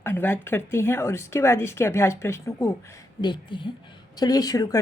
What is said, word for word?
अनुवाद करते हैं और उसके बाद इसके अभ्यास प्रश्नों को देखते हैं। चलिए शुरू कर